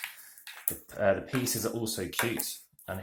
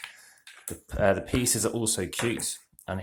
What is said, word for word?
The, uh, the pieces are also cute, and